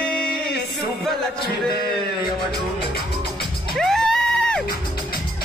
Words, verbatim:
సుబ్బలక్ష్మిదే